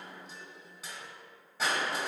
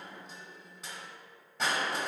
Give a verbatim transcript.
(no speech)